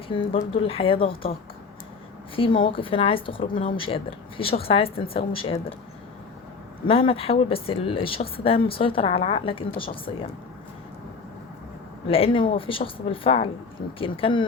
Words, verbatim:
لكن برضو الحياة ضغطاك، في مواقف هنا عايز تخرج منها ومش قادر، في شخص عايز تنساه ومش قادر، مهما تحاول بس الشخص ده مسيطر على عقلك انت شخصيا، لان هو في شخص بالفعل يمكن كان